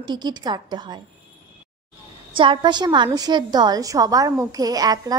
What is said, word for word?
Ticket কাটতে হয়। চারপাশে মানুষের দল, সবার মুখে একরাশ